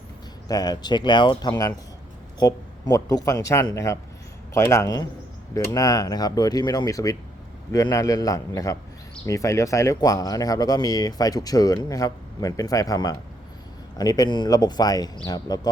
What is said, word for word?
แต่เช็คแล้วทำงานครบหมดทุกฟังก์ชันนะครับถอยหลังเดินหน้านะครับโดยที่ไม่ต้องมีสวิตช์เลื่อนหน้าเลื่อนหลังนะครับมีไฟเลี้ยวซ้ายเลี้ยวขวานะครับแล้วก็มีไฟฉุกเฉินนะครับเหมือนเป็นไฟพามาอันนี้เป็นระบบไฟนะครับแล้วก็